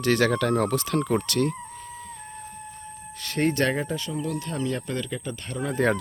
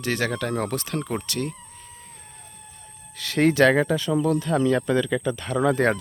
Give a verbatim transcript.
যে জায়গাটা আমি অবস্থান করছি সেই জায়গাটা সম্বন্ধে আমি আপনাদেরকে একটা ধারণা দেওয়ার